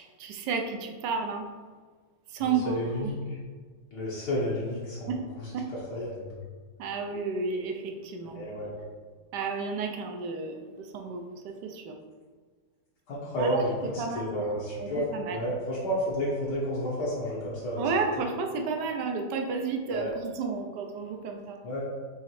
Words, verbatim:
Tu sais à qui tu parles, hein? Le seul et Sangoku. l'unique. Le seul et l'unique Sangoku Super Saiyan. Ah oui, oui, oui, effectivement. Et ouais, Ah, il y en a qu'un de, de Sangoku, ça c'est sûr. Ah incroyable. non, c'était Écoute, pas mal, c'était euh, c'était super. pas mal. Ouais, franchement, faudrait, faudrait qu'on se refasse un jeu comme ça là, cet Ouais, été. franchement, c'est pas mal, hein. Le temps il passe vite euh, Ouais, quand on, quand on joue comme ça. ouais.